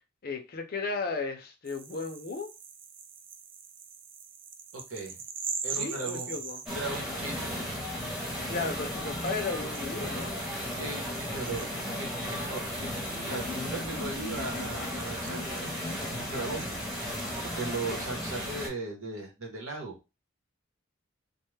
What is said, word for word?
Eh, creo que era este Wen Wu. Ok, era ¿Sí? un dragón. ¿O me equivoco? Era un chino. Claro, pero su papá era un chino, ¿no? Sí, pero la primera que no ayuda a un dragón que lo saque de, de, desde el lago.